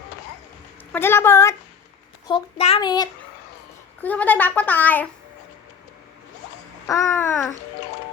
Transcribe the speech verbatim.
มันจะระเบิดหกดาเมจคือถ้าไม่ได้บัฟก็ตายอ่า